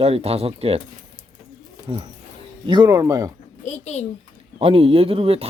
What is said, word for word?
짜리 다섯 개. 이건 얼마요? eighteen. 아니 얘들은 왜 다